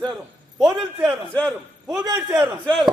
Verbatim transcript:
சேரும், பொருள் சேரும் சேரும், புகழ் சேரும் சேரும்.